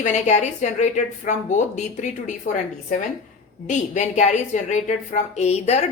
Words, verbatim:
when a carry is generated from both D three to D four and D seven. D, when carry is generated from either